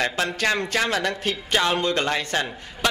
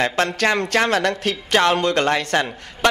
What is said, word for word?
Bạn chăm chăm và đang thịt trào mùi cả lại sẵn